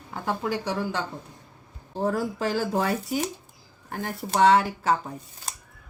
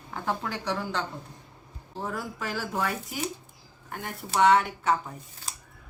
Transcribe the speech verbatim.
आता पुढे करून दाखवते. वरून पहिलं धुवायची आणि अशी बारीक कापायची.